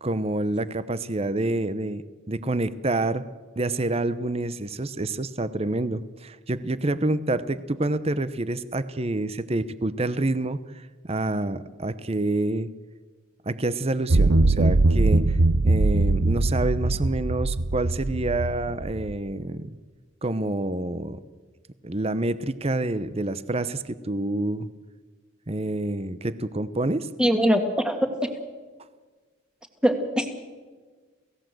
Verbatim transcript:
como la capacidad de, de, de conectar, de hacer álbumes, eso, es- eso está tremendo. Yo, yo quería preguntarte, tú cuando te refieres a que se te dificulta el ritmo, ¿a, a qué, a qué haces alusión? O sea, que eh, no sabes más o menos cuál sería eh, como la métrica de, de las frases que tú, eh, que tú compones. Y bueno,